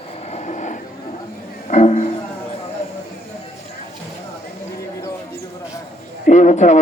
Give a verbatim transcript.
এই হচ্ছে